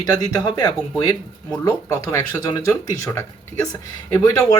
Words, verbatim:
এটা দিতে হবে এবং বইয়ের মূল্য প্রথম একশো জনের জন্য তিনশো টাকা। ঠিক আছে, এই বইটা